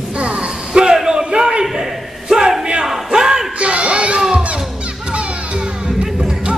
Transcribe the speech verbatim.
Pero nadie se me acerca.